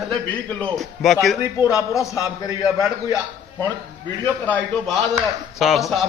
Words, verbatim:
ਥੱਲੇ ਵੀਹ ਕਿਲੋ ਬਾਕੀ ਭੋਰਾ ਪੂਰਾ ਸਾਫ਼ ਕਰੀ ਗਿਆ ਬੈਠ ਕੋਈ ਹੁਣ ਵੀਡੀਓ ਕਰਾਈ ਤੋਂ ਬਾਅਦ ਸਾਫ਼